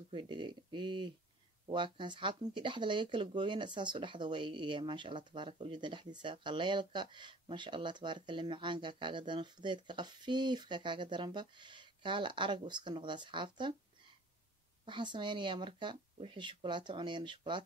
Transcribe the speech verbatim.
كويدي وكان صحابتي انتي دحدا laga kala gooyeen saas u dhaxda way ma sha Allah tabaaraka wajida dhaxdiisa qaleelka ma sha Allah tabaaraka la macaanka kaaga daran fudeedka qafiifka kaaga daranba kala arag iska noqda asxaabta waxaan sameeynayaa marka wixii shukulaato cunayna shukulaato